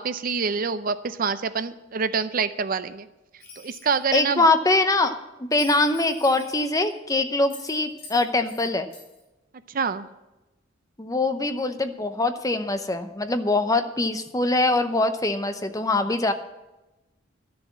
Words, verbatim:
वापस ली ले लो, वापस वहां से अपन रिटर्न फ्लाइट करवा लेंगे। तो इसका अगर एक वहाँ पे ना पेनांग में एक और चीज है, केकलोक्सी टेम्पल है। अच्छा, वो भी बोलते बहुत फेमस है, मतलब बहुत पीसफुल है और बहुत फेमस है, तो वहां भी जा